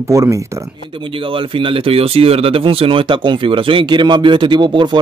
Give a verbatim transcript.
por mi Instagram. Gente, hemos llegado al final de este video. Si de verdad te funcionó esta configuración y quieres más videos de este tipo, por favor